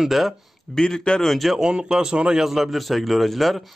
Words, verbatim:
de birlikler önce, onluklar sonra yazılabilir sevgili öğrenciler.